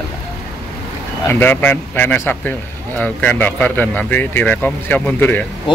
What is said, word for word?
Anda P N S aktif, ke Andakar dan nanti direkom siap mundur ya?